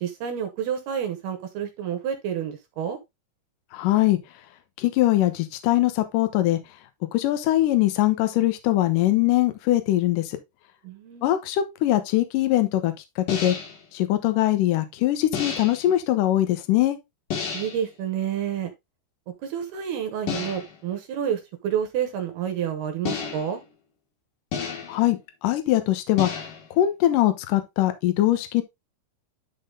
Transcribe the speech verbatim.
実際に屋上菜園に参加する人も増えているんですか？はい。企業や自治体のサポートで屋上菜園に参加する人は年々増えているんです。うーん。ワークショップや地域イベントがきっかけで仕事帰りや休日に楽しむ人が多いですね。いいですね。屋上菜園以外にも面白い食料生産のアイデアはありますか？はい。アイデアとしてはコンテナを使った移動式